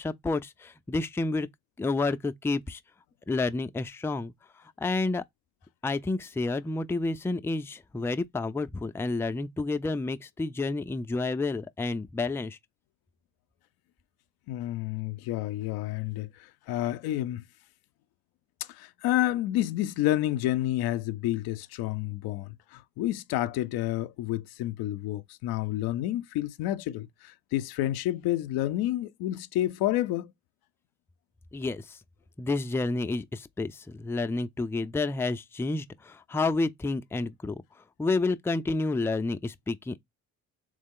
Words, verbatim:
supports. This teamwork work keeps learning strong, and I think shared motivation is very powerful, and learning together makes the journey enjoyable and balanced. Hmm, yeah, yeah, and uh, um, Um, this this learning journey has built a strong bond. We started uh, with simple walks. Now learning feels natural. This friendship-based learning will stay forever. Yes, this journey is special. Learning together has changed how we think and grow. We will continue learning, speaking